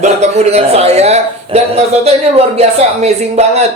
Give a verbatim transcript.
bertemu dengan saya dan Mas Toto ini luar biasa, amazing banget.